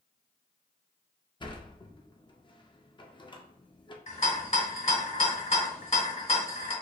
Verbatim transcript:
(no speech)